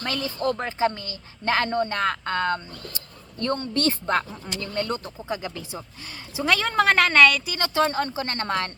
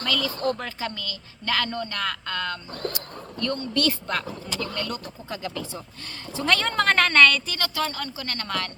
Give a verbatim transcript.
may leftover kami na ano na um, yung beef ba, yung naluto ko kagabi. So, so ngayon mga nanay, tino-turn on ko na naman